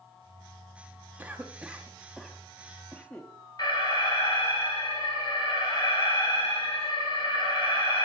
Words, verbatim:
(no speech)